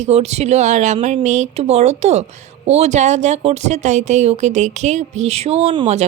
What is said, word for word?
করছিল। আর আমার মেয়ে একটু বড় তো, ও যা যা করছে তাই তাই ওকে দেখে ভীষণ মজা